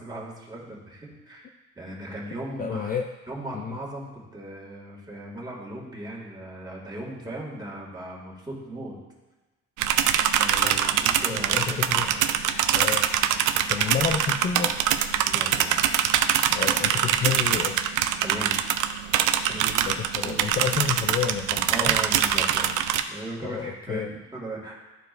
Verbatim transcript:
بعد بس مش اكتر يعني ده كان يوم لا ما هي. يوم مع المعظم، كنت في ملعب اولمبي يعني، ده, ده يوم فاهم، ده بقى مبسوط موت. دي عايزة تبني. آه، كان الملعب خمسين متر. آه، انت كنت نادي حلوان. انت اصلا من حلوان يا صاحبي. اه بالظبط، يوم كمان حكايه.